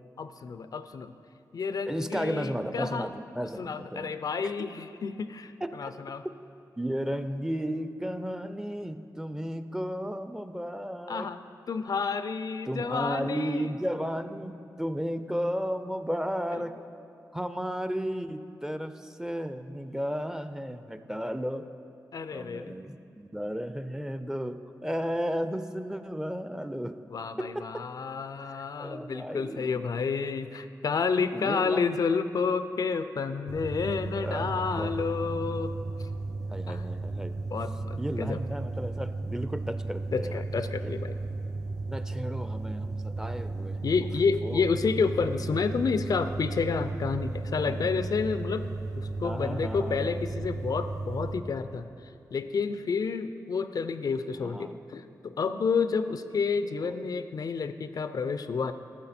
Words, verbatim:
अब सुनो भाई, अब सुनो ये रंग इसके आगे मैं सुनाता मैं सुनाता मैं सुनाता अरे भाई सुना सुनाओ। ये रंगी कहानी तुम्ही को मुबारक, तुम्हारी जवानी जवानी तुम्ही को मुबारक, हमारी तरफ से निगाहें हटा लो, अरे अरे रहने दो ए हुस्न वालो। वाह भाई वाह, बिल्कुल सही है भाई। काली काली जुल्फों के फंदे न डालो। हाय हाय हाय हाय, बहुत ये लाइन ना मतलब ऐसा दिल को टच कर टच कर टच कर रही भाई। ना छेड़ो हमें हम सताए हुए। ये ये ये उसी के ऊपर सुना है तुमने? इसका पीछे का कहानी ऐसा लगता है जैसे मतलब उसको बंदे को पहले किसी से बहुत बहुत ही प्यार था, लेकिन फिर वो चली गई उसको छोड़ के। तो अब जब उसके जीवन में एक नई लड़की का प्रवेश हुआ